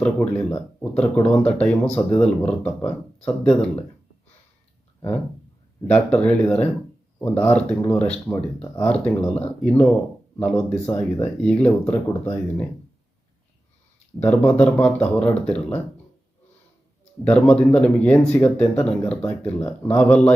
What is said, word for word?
ಉತ್ತರ ಕೊಡಲಿಲ್ಲ. ಉತ್ತರ ಕೊಡುವಂಥ ಟೈಮು ಸದ್ಯದಲ್ಲಿ ಬರುತ್ತಪ್ಪ, ಸದ್ಯದಲ್ಲೇ. ಡಾಕ್ಟರ್ ಹೇಳಿದ್ದಾರೆ ಒಂದು ಆರು ತಿಂಗಳು ರೆಸ್ಟ್ ಮಾಡಿ ಅಂತ. ಆರು ತಿಂಗಳಲ್ಲ, ಇನ್ನೂ ನಲ್ವತ್ತು ದಿವಸ ಆಗಿದೆ, ಈಗಲೇ ಉತ್ತರ ಕೊಡ್ತಾ ಇದ್ದೀನಿ. ಧರ್ಮ ಧರ್ಮ ಅಂತ ಹೋರಾಡ್ತಿರಲ್ಲ, ಧರ್ಮದಿಂದ ನಿಮಗೇನು ಸಿಗತ್ತೆ ಅಂತ ನನಗೆ ಅರ್ಥ ಆಗ್ತಿಲ್ಲ. ನಾವೆಲ್ಲ